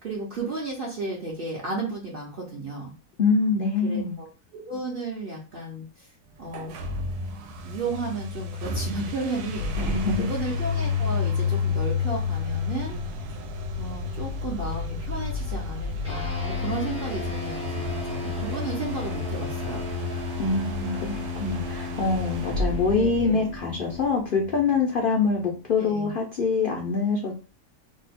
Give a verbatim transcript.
그리고 그분이 사실 되게 아는 분이 많거든요. 음, 네. 그래서 그분을 약간 어 이용하면 좀 그렇지만 표현이 그분을 통해서 이제 조금 넓혀가면은 어 조금 마음이 편해지지 않을까 그런 생각이 드네요. 그분은 생각을 못 해봤어요. 음, 그렇구나. 어, 맞아요. 모임에 가셔서 불편한 사람을 목표로 네. 하지 않으셔도